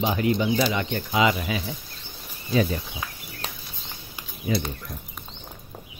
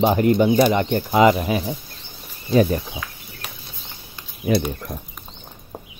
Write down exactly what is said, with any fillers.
बाहरी बंदर आके खा रहे हैं। ये देखो, ये देखो।